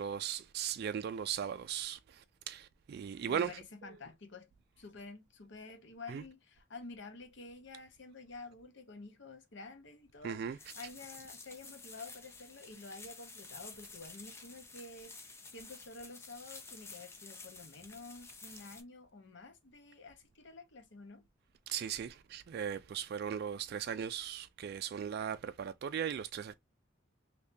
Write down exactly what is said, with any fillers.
los, yendo los sábados. Y, y Me bueno, parece fantástico, es súper, súper igual admirable que ella, siendo ya adulta y con hijos grandes y todo, ujú, haya, se haya motivado para hacerlo y lo haya completado, porque igual me imagino que siendo solo los sábados tiene que haber sido por lo menos un año o más de asistir a las clases, ¿o no? sí, sí, eh, pues fueron los tres años que son la preparatoria y los tres